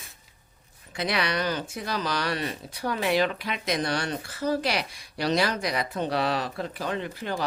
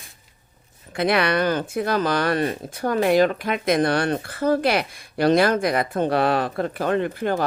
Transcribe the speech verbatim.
그냥 지금은 처음에 이렇게 할 때는 크게 영양제 같은 거 그렇게 올릴 필요가